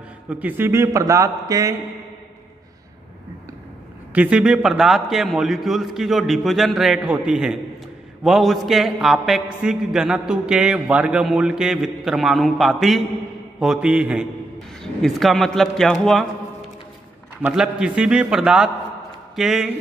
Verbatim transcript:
तो किसी भी पदार्थ के किसी भी पदार्थ के मॉलिक्यूल्स की जो डिफ्यूजन रेट होती है वह उसके आपेक्षिक घनत्व के वर्गमूल के व्युत्क्रमानुपाती होती है। इसका मतलब क्या हुआ? मतलब किसी भी पदार्थ के